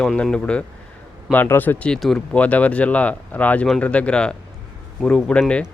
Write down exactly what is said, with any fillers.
ఉందండి. ఇప్పుడు మా అడ్రస్ వచ్చి తూర్పుగోదావరి జిల్లా రాజమండ్రి దగ్గర గురుగుపూడి అండి.